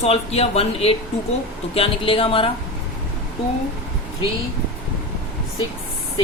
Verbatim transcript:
solve किया one eight to को, तो क्या निकलेगा हमारा टू थ्री सिक्स